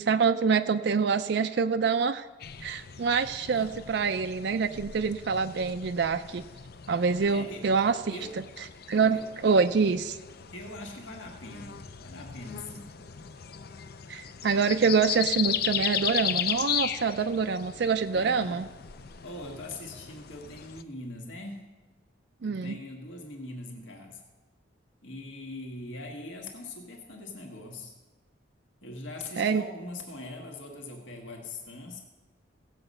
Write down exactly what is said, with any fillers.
Você tá falando que não é tão terror assim, acho que eu vou dar uma, uma chance pra ele, né? Já que muita gente fala bem de Dark. Talvez eu, eu É, assista. eu, Agora, oi, diz. eu acho que vale a pena. Vale a pena, sim. Agora o que eu gosto de assistir muito também é dorama. Nossa, eu adoro dorama. Você gosta de dorama? Oh, eu tô assistindo que eu tenho meninas, né? Eu Hum. tenho duas meninas em casa. E aí elas estão super fã desse negócio. Eu já assisti Sério? algumas com elas, outras eu pego à distância.